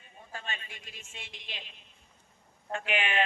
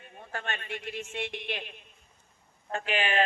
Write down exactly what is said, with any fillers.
હું તમારી દીકરી છે કે તો કે